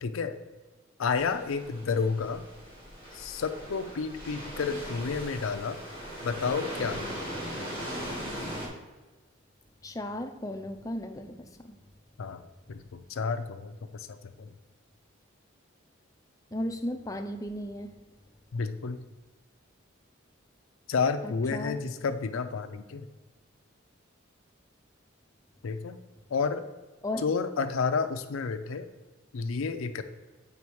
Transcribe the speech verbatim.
ठीक है। आया एक दरोगा, सबको पीट पीट कर धुएं में डाला, बताओ क्या। चार कोनों का नगर बसा। हाँ बिल्कुल, चार कोनों का बसा नगर। और उसमें पानी भी नहीं है। बिल्कुल, चार कुएं हैं जिसका बिना पानी के, ठीक है। और, और चोर अठारह उसमें बैठे, लिए एक